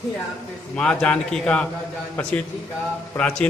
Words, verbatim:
माँ जानकी का प्रसिद्ध प्राचीन